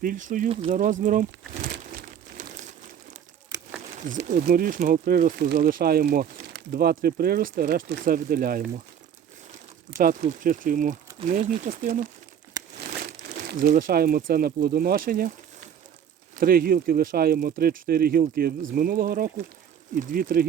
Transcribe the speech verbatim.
більшою за розміром. З однорічного приросту залишаємо два-три прирости, решту все видаляємо. Спочатку обчищуємо нижню частину, залишаємо це на плодоношення. Три гілки лишаємо, три-чотири гілки з минулого року і дві-три гілки